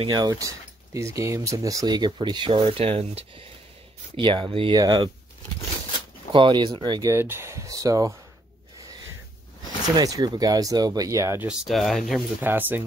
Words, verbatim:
out. These games in this league are pretty short, and yeah, the uh, quality isn't very good. So it's a nice group of guys, though. But yeah, just uh, in terms of passing.